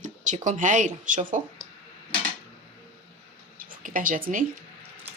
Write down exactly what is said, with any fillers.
تجيكم هايله. شوفوا شوفوا كيفاه جاتني.